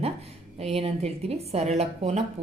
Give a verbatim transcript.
ಏನಂತ ಹೇಳ್ತೀವಿ, ಸರಳ ಕೋನ